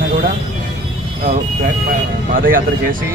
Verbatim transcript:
కూడా పాదయాత్ర చేసి